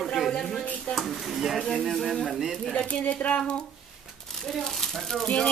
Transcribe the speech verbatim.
trajo la hermanita. Ya tienen la hermanita. Mira quién le trajo. Pero, ¿quién